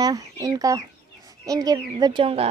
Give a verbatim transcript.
इनका इनके बच्चों का